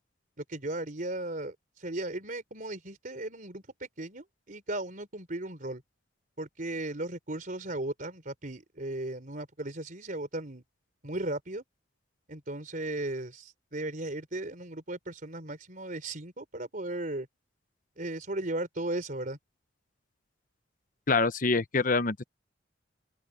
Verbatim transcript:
Lo que yo haría sería irme, como dijiste, en un grupo pequeño y cada uno cumplir un rol, porque los recursos se agotan rápido, en un apocalipsis así se agotan muy rápido. Entonces deberías irte en un grupo de personas máximo de cinco para poder eh, sobrellevar todo eso, ¿verdad? Claro, sí, es que realmente